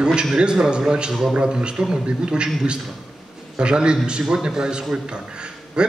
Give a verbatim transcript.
Очень резво разворачиваются в обратную сторону, бегут очень быстро. К сожалению, сегодня происходит так.